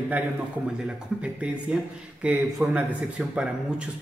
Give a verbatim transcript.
no como el de la competencia, que fue una decepción para muchos